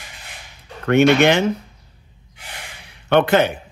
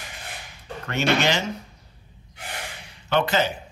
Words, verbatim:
Green again. Okay.